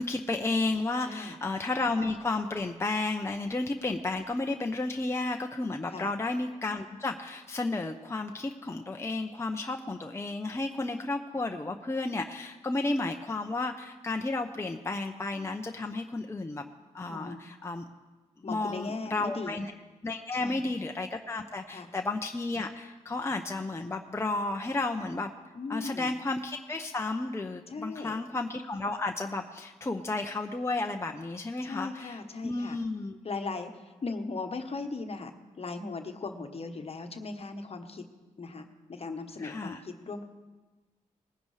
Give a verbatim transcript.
คิดไปเองว่าเอ่อถ้าเรามีความเปลี่ยนแปลงในในเรื่องที่เปลี่ยนแปลงก็ไม่ได้เป็นเรื่องที่แย่ก็คือเหมือนแบบเราค่ะได้มีการรู้จักเสนอความคิดของตัวเองความชอบของตัวเองให้คนในครอบครัวหรือว่าเพื่อนเนี่ยก็ไม่ได้หมายความว่าการที่เราเปลี่ยนแปลงไปนั้นจะทำให้คนอื่นแบบอ่าอืมอ่ามองมองคุณในแง่เราไม่ดีไปในในแง่ใช่ไม่ดีหรืออะไรก็ตามแต่แต่ค่ะบางทีอะเขาอาจจะเหมือนแบบรอให้เราเหมือนแบบอือ่าแสมดงความคิดด้วยซ้ำหรือใช่บางครั้งความคิดของเราอาจจะแบบถูกใจเขาด้วยอะไรแบบนี้ใช่ไหมใช่คะค่ะใช่อืค่ะมหลายๆหนึ่งหัวไม่ค่อยดีน่ะค่ะหลายหัวดีกว่าหัวเดียวอยู่แล้วใช่ไหมคะในความคิดนะคะในการนำเสนอคค่ะ วามคิดร่วม